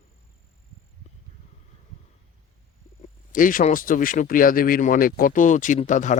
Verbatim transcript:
এই সমস্ত বিষ্ণুপ্রিয়া দেবীর মনে কত চিন্তাধারা